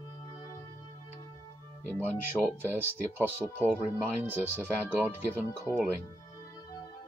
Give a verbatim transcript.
In one short verse, the Apostle Paul reminds us of our God-given calling.